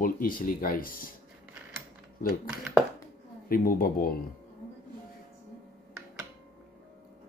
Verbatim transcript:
easily, guys. Look, removable.